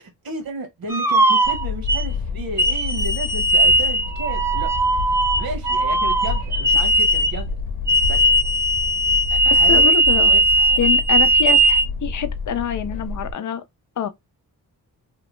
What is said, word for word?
ايه ده ده اللي كان في الفيلم مش عارف ايه ايه اللي نزل في ألفين كام. لا ماشي هي كانت جامده مش هنكر كانت جامده بس بس هل برضه لو يعني انا في في حتة انا يعني انا معر... انا اه